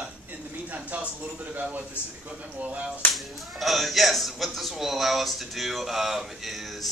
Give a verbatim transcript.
In the meantime, tell us a little bit about what this equipment will allow us to do. Uh, yes, what this will allow us to do um, is